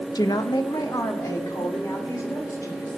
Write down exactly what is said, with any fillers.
Do not make my arm ache holding out these notes to you.